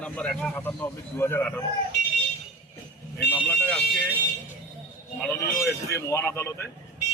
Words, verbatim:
number একশো সাতান্ন oblique দু হাজার আঠারো এই মামলাটায় আজকে মাননীয় এসডিএম ওয়ান আদালতে